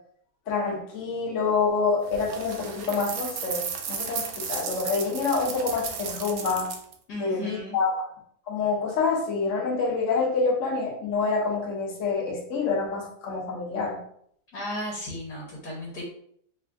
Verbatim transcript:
tranquilo, era como un poquito más, no sé, no sé cómo explicarlo. Medellín era un poco más de rumba, de bebida, Ujú. como cosas así. Realmente el viaje que yo planeé no era como que en ese estilo, era más como familiar. Ah, sí, no, totalmente.